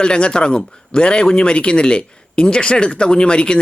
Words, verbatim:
രംഗത്തിറങ്ങും. വേറെ കുഞ്ഞ് മരിക്കുന്നില്ലേ, ഇഞ്ചക്ഷൻ എടുത്ത കുഞ്ഞ് മരിക്കുന്നില്ല.